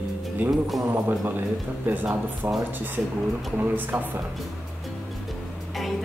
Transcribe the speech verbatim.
Lindo como uma borboleta, pesado, forte e seguro como um escafandro.